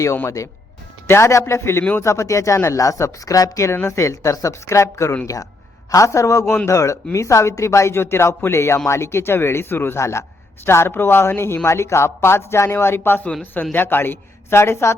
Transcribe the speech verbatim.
व्हिडिओमध्ये. त्याआधी आपल्या फिल्मी उचापत या चॅनलला सबस्क्राईब केलं नसेल तर सबस्क्राईब करून घ्या. हा सर्व गोंधळ मी सावित्रीबाई ज्योतिराव फुले या मालिकेच्या वेळी सुरू झाला. स्टार प्रवाहने ही मालिका पाच जानेवारी पासून संध्याकाळी साडेसात